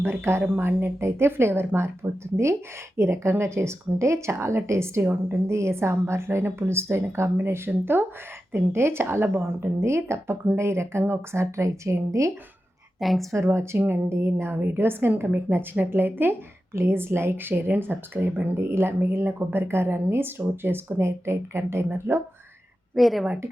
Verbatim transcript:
కొబ్బరి కారం మాడినట్టయితే ఫ్లేవర్ మారిపోతుంది. ఈ రకంగా చేసుకుంటే చాలా టేస్టీగా ఉంటుంది. ఏ సాంబార్లో అయినా పులుసుతో అయినా కాంబినేషన్తో తింటే చాలా బాగుంటుంది. తప్పకుండా ఈ రకంగా ఒకసారి ట్రై చేయండి. థ్యాంక్స్ ఫర్ వాచింగ్ అండి. నా వీడియోస్ కనుక మీకు నచ్చినట్లయితే please like, share and subscribe అండి. ఇలా మిగిలిన కొబ్బరి కారాన్ని స్టోర్ చేసుకునే ఎయిర్ టైట్ కంటైనర్లో వేరే వాటికి